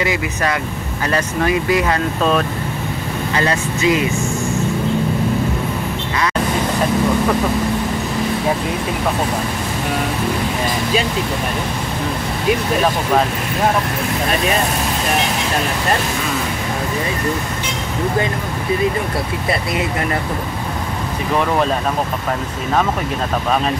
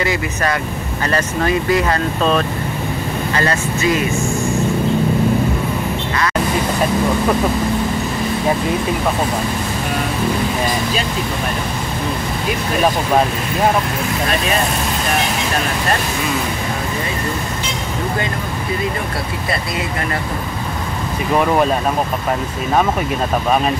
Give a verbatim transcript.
bisag alas nuwebe hantod alas diyes. Ah, si pasad ko. Ya greeting pa ko ba? Hmm. Diyan si ko ba? Hmm. Dim sila ko ba? Di harap po. Sa dia sa sa latar. Hmm. Okay, dugay naman diri dong kakita tingin kana ko. Siguro wala lang ko kapansin. Namo ko'y ginatabangan